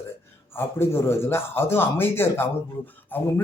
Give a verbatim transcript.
அப்படிங்கிற இதில் அதுவும் அமைதியாக இருக்குது. அவங்க அவங்க